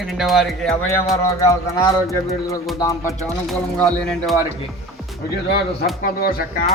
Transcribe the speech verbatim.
నిండే వారికి అవయవ రోగాలకు అనారోగ్య పీడితులకు దాంపత్యం అనుకూలంగా లేనింటి వారికి ఉచిత సర్పదోష